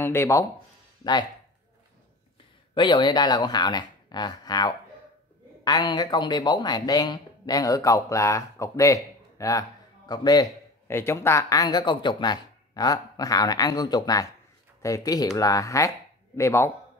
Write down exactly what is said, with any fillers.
D bốn. Đây ví dụ như đây là con Hào nè, à, Hào ăn cái con D bốn này đang đang ở cột là cột D, à, cột D thì chúng ta ăn cái con trục này đó, con Hào này ăn con trục này thì ký hiệu là H D bốn.